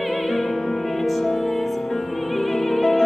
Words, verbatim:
(no speech)